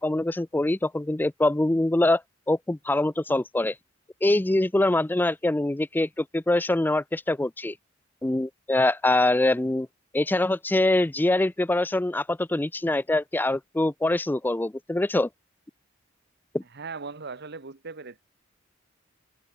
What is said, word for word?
Communication করি তখন কিন্তু এই প্রবলেম গুলা ও খুব ভালো মতো সলভ করে। এই জিনিসগুলোর মাধ্যমে আর কি আমি নিজেকে একটু প্রিপারেশন নেওয়ার চেষ্টা করছি। উম, আহ, আর উম, এছাড়া হচ্ছে জিআরই প্রিপারেশন আপাতত নিচ্ছি না, এটা আর কি আর একটু পরে শুরু করব, বুঝতে পেরেছো? হ্যাঁ বন্ধু, আসলে বুঝতে পেরেছি।